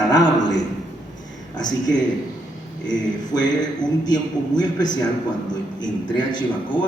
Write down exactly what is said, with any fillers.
agradable. Así que eh, fue un tiempo muy especial cuando entré a Chivacoa.